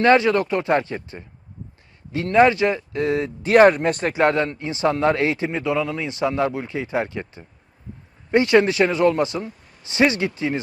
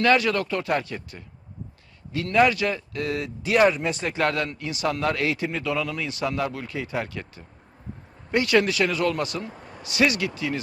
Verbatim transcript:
Binlerce doktor terk etti. Binlerce e, diğer mesleklerden insanlar, eğitimli, donanımlı insanlar bu ülkeyi terk etti. Ve hiç endişeniz olmasın, siz gittiğiniz